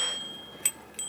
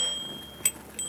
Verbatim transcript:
(no speech)